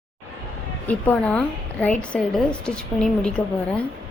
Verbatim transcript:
இப்போ நான் right side stitch பண்ணி முடிக்க போகிறேன்.